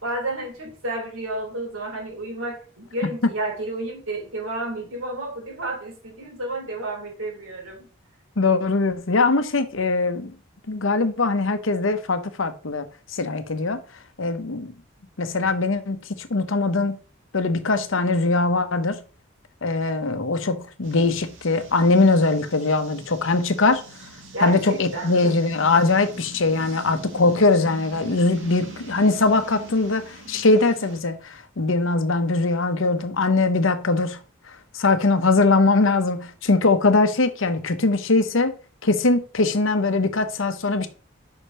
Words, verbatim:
Bazen hani çok güzel bir rüya olduğu zaman hani uyumak diyorum ki ya geri uyuyup de devam edeyim ama bu defa da istediğim zaman devam edemiyorum. Doğru diyorsun. Ya ama şey e, galiba hani herkes de farklı farklı sirayet ediyor. E, Mesela benim hiç unutamadığım böyle birkaç tane rüya vardır. E, o çok değişikti. Annemin özellikle rüyaları çok hem çıkar hem de çok Gerçekten. etkileyici. Acayip bir şey yani artık korkuyoruz yani. Bir, hani sabah kalktığında şey derse bize bir naz ben bir rüya gördüm. Anne bir dakika dur. Sakin ol, hazırlanmam lazım. Çünkü o kadar şey ki yani kötü bir şeyse kesin peşinden böyle birkaç saat sonra bir